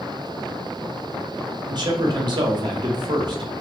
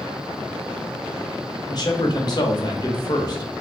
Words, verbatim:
Shepard himself acted first.